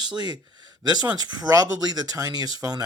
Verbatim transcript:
Actually, this one's probably the tiniest phone